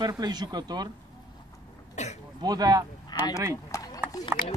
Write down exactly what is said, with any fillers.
Fair play jucător, Bodea Andrei.